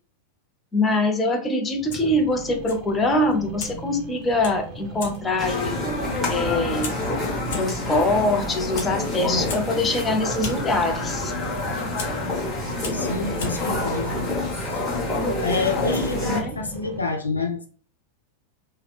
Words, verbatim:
Mas eu acredito que você procurando, você consiga encontrar aí, eh, transportes, os acessos para poder chegar nesses lugares. Sim, sim. É, tem tem facilidade, né.